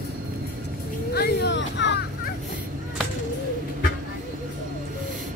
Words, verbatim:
哎呦！